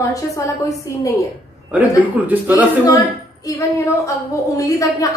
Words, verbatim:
Conscious वाला कोई scene नहीं है। अरे बिल्कुल जिस तरह से वो इवन यू नो अब वो उंगली तक या